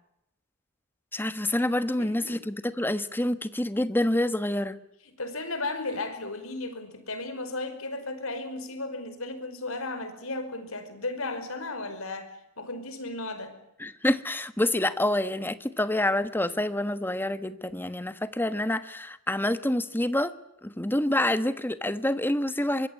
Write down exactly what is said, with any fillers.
مش عارفة، بس أنا برضه من الناس اللي كانت بتاكل آيس كريم كتير جدًا وهي صغيرة. طب سيبنا بقى من الأكل، قولي لي كنتِ بتعملي مصايب كده، فاكرة أي مصيبة بالنسبة لِك وأنتِ صغيرة عملتيها وكنتِ هتتضربي علشانها والّا ما كنتيش من النوع ده؟ بُصّي لأ، آه، يعني أكيد طبيعي عملت مصايب وأنا صغيرة جدًا، يعني أنا فاكرة إن أنا عملت مصيبة بدون بقى ذكر الأسباب إيه المصيبة هي